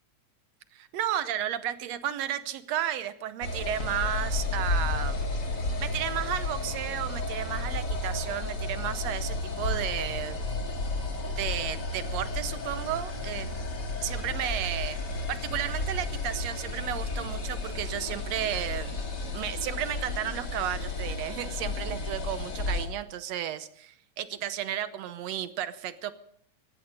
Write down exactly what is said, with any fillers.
No, ya no lo practiqué cuando era chica y después me tiré más a... Me tiré más al boxeo, me tiré más a la equitación, me tiré más a ese tipo de, de deporte, supongo. Eh, siempre me... Particularmente la equitación siempre me gustó mucho porque yo siempre... Me, siempre me encantaron los caballos, te diré. Siempre les tuve como mucho cariño, entonces equitación era como muy perfecto